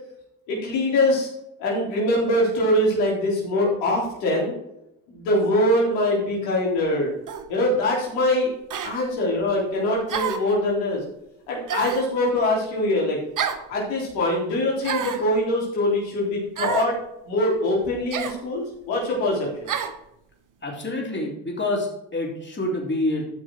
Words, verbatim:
It leads us and remember stories like this more often, the world might be kinder. You know, that's my answer. You know, I cannot think more than this. And I just want to ask you here, like, at this point, do you think the Kohinoor story should be taught more openly in schools? What's your perception? Absolutely, because it should be